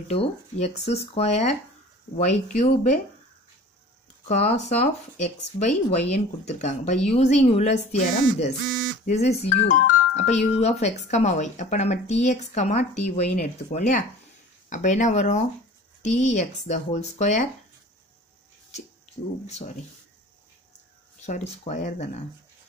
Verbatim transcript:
to x square y cube cos of x by yn கொடுத்திருக்காங்க. By using Euler's theorem this. This is u. அப்ப u of x, y. அப்ப நம்ம tx, ty ன்னு எடுத்துக்குவோம் இல்லையா? அப்ப என்ன வரும்? tx the whole square cube sorry sorry square தானா